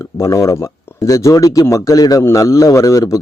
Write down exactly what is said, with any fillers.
மனோரமா. இந்த ஜோடிக்கு மக்களிடம் நல்ல வரவேற்பு